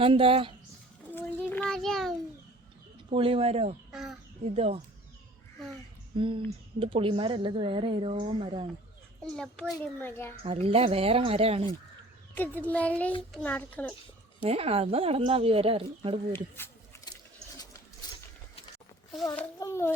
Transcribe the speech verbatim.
എന്താ പുളിമരോ? ഇതോ? ഇത് പുളിമരല്ല, ഇത് വേറെ ഏതോ മരാണ്. അല്ല, വേറെ മരാണ്. ഏ അമ്മ നടന്നാ വിവരം അറിയും. അവിടെ പോരും.